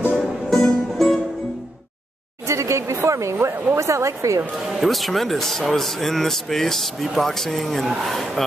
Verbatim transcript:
You did a gig before me. What, what was that like for you? It was tremendous. I was in the space, beatboxing, and uh,